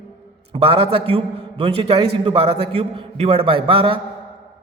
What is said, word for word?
बाराचा क्यूब दोनशे चाळीस इंटू बाराचा क्यूब डिवाइड बाय बारा